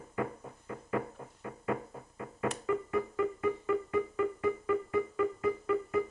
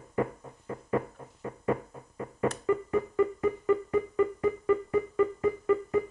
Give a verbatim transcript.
(no speech)